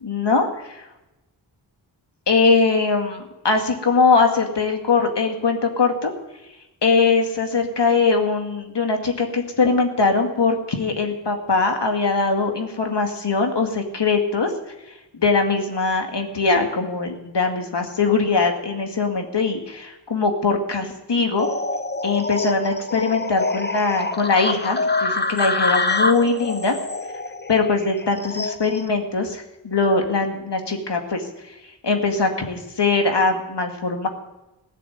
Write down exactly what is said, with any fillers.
¿no? Em, Así como hacerte el, cor- el cuento corto, es acerca de, un, de una chica que experimentaron porque el papá había dado información o secretos de la misma entidad, como de la misma seguridad en ese momento y como por castigo eh, empezaron a experimentar con la, con la hija. Dicen que la hija era muy linda, pero pues de tantos experimentos, lo, la, la chica pues empezó a crecer, a malformar